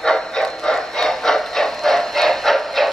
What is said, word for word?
(no speech)